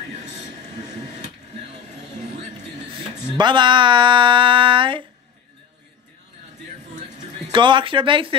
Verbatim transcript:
Bye bye. Go extra base.